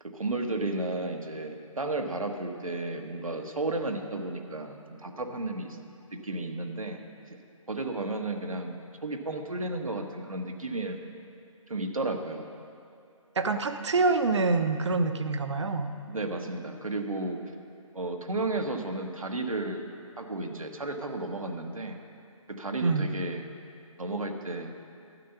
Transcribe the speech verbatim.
그 건물들이나 이제 땅을 바라볼 때 뭔가 서울에만 있다 보니까 좀 답답한 느낌이, 있- 느낌이 있는데 거제도 가면은 그냥 속이 뻥 뚫리는 것 같은 그런 느낌이 좀 있더라고요. 약간 탁 트여 있는 그런 느낌인가 봐요. 네, 맞습니다. 그리고 어, 통영에서 저는 다리를 타고 이제 차를 타고 넘어갔는데 그 다리도 음. 되게 넘어갈 때